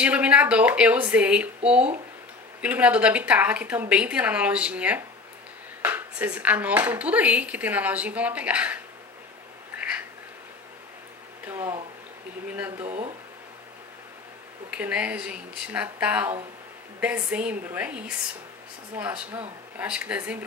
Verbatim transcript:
De iluminador eu usei o iluminador da Bitarra, que também tem lá na lojinha. Vocês anotam tudo aí que tem na lojinha e vão lá pegar. Então, ó, iluminador. Porque, né, gente, Natal, dezembro, é isso. Vocês não acham, não? Eu acho que dezembro